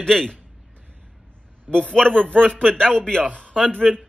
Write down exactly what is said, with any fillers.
day. Before the reverse split, that would be a hundred